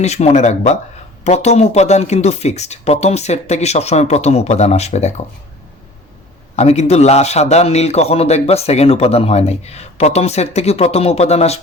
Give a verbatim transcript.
জিনিস মনে রাখবা, প্রথম উপাদান কিন্তু ফিক্সড, প্রথম সেট থেকে সবসময় প্রথম উপাদান আসবে। দেখো আমি কিন্তু লা সাদা নীল কখনো দেখবা সেকেন্ড উপাদান হয় নাই, প্রথম সেট থেকে প্রথম উপাদান আসবে।